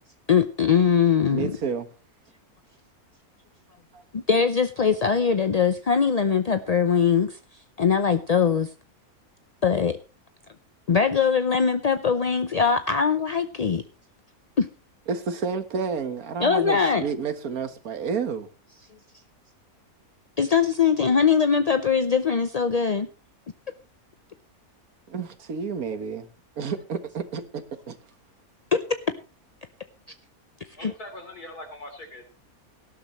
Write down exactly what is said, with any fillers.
Mm-mm. Me too. There's this place out here that does honey lemon pepper wings, and I like those. But regular lemon pepper wings, y'all, I don't like it. It's the same thing. I don't no, like no sweet mixed with no spice. Ew. It's not the same thing. Honey lemon pepper is different. It's so good. To you, maybe. Only type of honey I like on my chicken